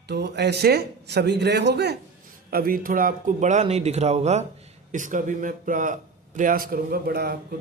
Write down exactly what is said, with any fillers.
तो ऐसे सभी ग्रह हो गए। अभी थोड़ा आपको बड़ा नहीं दिख रहा होगा, इसका भी मैं प्रयास करूंगा बड़ा आपको